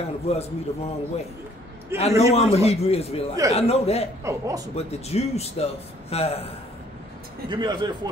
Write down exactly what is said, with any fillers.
kind of rubs me the wrong way. Yeah, I know Hebrew I'm a Hebrew Israelite. Yeah. I know that. Oh, awesome. But the Jew stuff, ah. Give me Isaiah four.